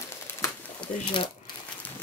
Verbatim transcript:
Déjà